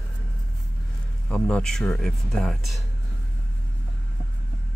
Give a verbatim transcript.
I'm not sure if that